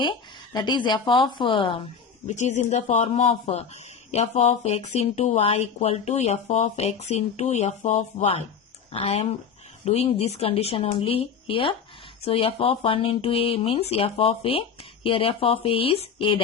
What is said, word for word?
Okay, that is f of uh, which is in the form of uh, f of x into y equal to f of x into f of y. I am doing this condition only here. So f of one into a means f of a. Here f of a is a